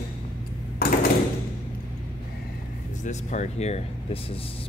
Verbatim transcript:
is this part here. This is